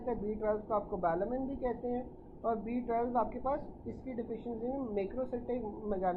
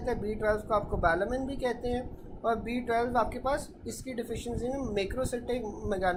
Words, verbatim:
B twelve को आपको cobalamin भी कहते हैं, और बी ट्वेल्व आपके पास इसकी डिफिशिएंसी में मैक्रोसाइटिक